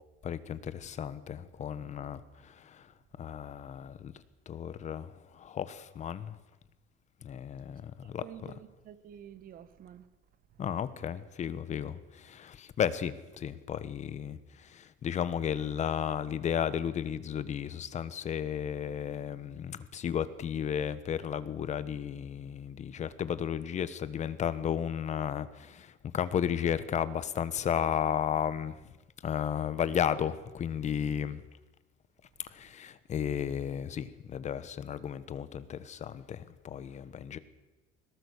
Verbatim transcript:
parecchio interessante con uh, il dottor Hoffman. Eh, la, la... Di, di Hoffman. Ah, ok, figo, figo. Beh, sì, sì, poi diciamo che la- l'idea dell'utilizzo di sostanze mm, psicoattive per la cura di, di certe patologie sta diventando un, eh, un campo di ricerca abbastanza mm, eh, vagliato, quindi eh, sì, deve essere un argomento molto interessante. Poi, vabbè, in ge-